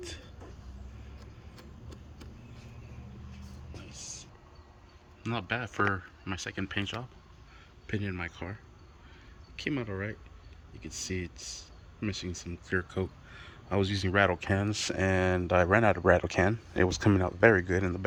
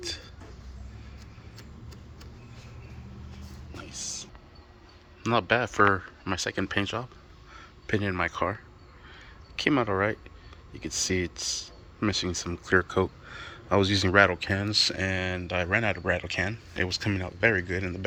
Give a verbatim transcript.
Nice. Not bad for my second paint job. Painting my car. Came out alright. You can see it's missing some clear coat. I was using rattle cans and I ran out of rattle can. It was coming out very good in the back.